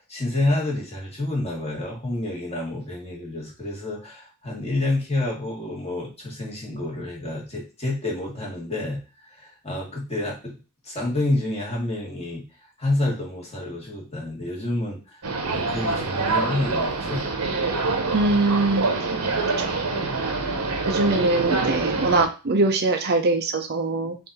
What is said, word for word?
신생아들이 잘 죽었나 봐요. 홍역이나 뭐 병에 걸려서. 그래서 한 일 년 케어 보고 뭐 출생 신고를 해가 제 제때 못 하는데 아 그때 아 그 쌍둥이 중에 한 명이 한 살도 못 살고 죽었다는데 요즘은 뭐 거의 조용하게 먹죠. 음. 그쵸. 요즘에는 네 워낙 의료 시설 잘 돼 있어서